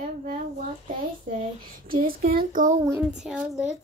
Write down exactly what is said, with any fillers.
About what they say, just gonna go and tell the